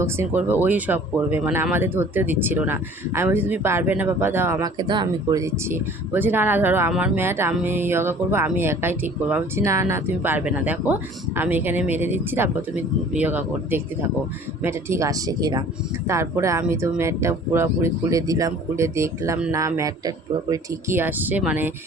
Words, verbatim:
Boxing করবে, ওই সব করবে, মানে আমাদের ধরতেও দিচ্ছিল না। আমি বলছি তুমি পারবে না বাবা, দাও আমাকে দাও, আমি করে দিচ্ছি। বলছি না না ধরো আমার ম্যাট, আমি যোগা করবো, আমি একাই ঠিক করবো। আমি বলছি না না তুমি পারবে না, দেখো আমি এখানে মেরে দিচ্ছি, তারপর তুমি যোগা কর, দেখতে থাকো ম্যাটটা ঠিক আসছে কি না। তারপরে আমি তো ম্যাটটা পুরোপুরি খুলে দিলাম, খুলে দেখলাম না ম্যাটটা পুরোপুরি ঠিকই আসছে, মানে